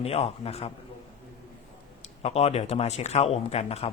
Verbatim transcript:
นี้ออกนะครับแล้วก็เดี๋ยวจะมาเช็คค่าโอห์มกันนะครับ